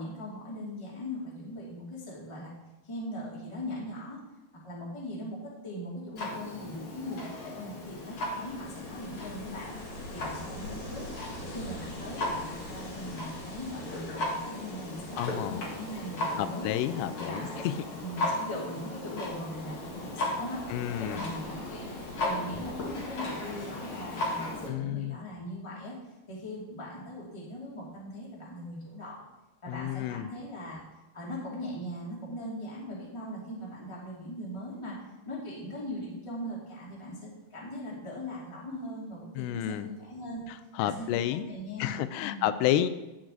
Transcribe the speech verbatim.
những câu hỏi đơn giản, hoặc là chuẩn bị một cái sự, gọi là, khen ngợi gì đó nhỏ nhỏ, hoặc là một cái gì đó, một cái tìm một cái chủ đề đơn giản để người ta có thể tìm nó, họ sẽ có những kênh với bạn thì bạn sẽ khi mà bạn hợp lý, hợp lý. Ừm. Ừm. Đó là như vậy á, thì khi bạn tới buổi tiệc đó với một tâm thế là bạn là người chủ động và bạn sẽ cảm Ừm. thấy là, ờ, nó cũng nhẹ nhàng, nó cũng đơn giản và biết đâu là khi mà bạn gặp được những người mới mà nói chuyện có nhiều điểm chung hợp cạ thì bạn sẽ cảm thấy là đỡ lạc lõng hơn và buổi tiệc nó sẽ Ừm, vui vẻ hơn. Bạn hợp sẽ không lý, tốn thời gian. Ừm. hợp lý.